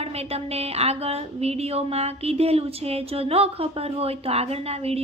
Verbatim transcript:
મેં તમને આગળ વિડીયોમાં કીધેલું છે. જો ન ખબર હોય તો આગળના વિડીયો